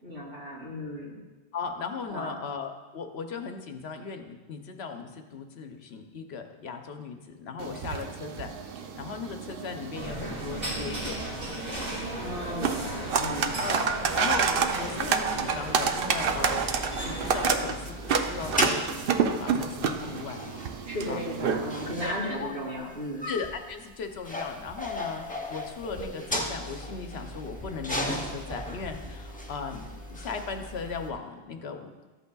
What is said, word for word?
有吗？嗯。好，然后呢，哇。呃，我我就很紧张，因为你你知道我们是独自旅行，一个亚洲女子，然后我下了车站，然后那个车站里面有很多黑人。嗯。是的，是的，可能安全很重要。嗯，是安全是最重要的。然后呢，我出了那个车站，我心里想说，我不能离开车站，因为呃，下一班车要往那个